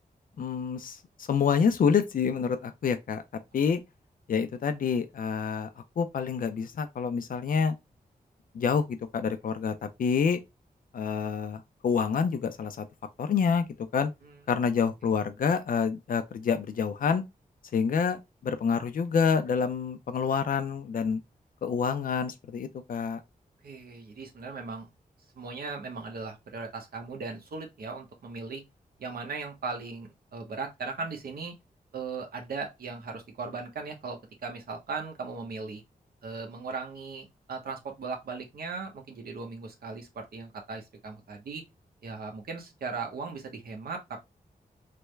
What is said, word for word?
Mmm, s semuanya sulit sih menurut aku ya, Kak. Tapi, ya itu tadi, eee, aku paling nggak bisa kalau misalnya jauh gitu, Kak, dari keluarga. Tapi, eee, keuangan juga salah satu faktornya gitu kan. Karena jauh keluarga, eee eee, kerja berjauhan, sehingga berpengaruh juga dalam pengeluaran dan keuangan, seperti itu, Kak. Oke, jadi sebenarnya memang semuanya memang adalah prioritas kamu dan sulit ya untuk memilih yang mana yang paling, eee, berat karena kan di sini, eee, ada yang harus dikorbankan ya kalau ketika misalkan kamu memilih, eee, mengurangi, eee, transport bolak-baliknya mungkin jadi dua minggu sekali seperti yang kata istri kamu tadi, ya mungkin secara uang bisa dihemat tap